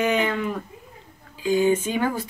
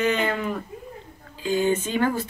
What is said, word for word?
Eh, eh, sí me gustó